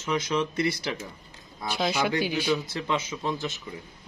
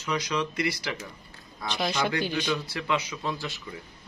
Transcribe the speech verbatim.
ছয়শো ত্রিশ টাকা আর সাবেক দুটো হচ্ছে পাঁচশো পঞ্চাশ করে।